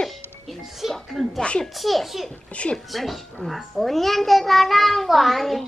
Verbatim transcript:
In Scotland. Sheep. Sheep. Sheep. Onion 대단한 거 아니야?